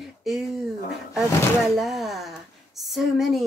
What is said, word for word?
Ooh, a voila! So many